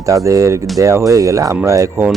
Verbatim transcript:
তাদের দেয়া হয়ে গেলে আমরা এখন